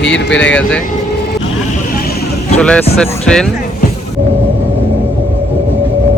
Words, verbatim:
ভিড় বেড়ে গেছে। চলে এসছে ট্রেন।